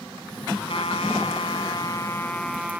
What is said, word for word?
(no speech)